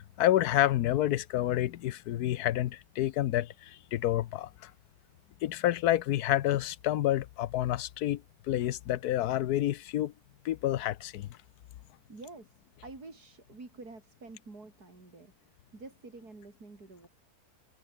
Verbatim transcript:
I would have never discovered it if we hadn't taken that detour path. It felt like we had uh, stumbled upon a street place that uh, are very few people had seen. Yes, I wish we could have spent more time there, just sitting and listening to the water.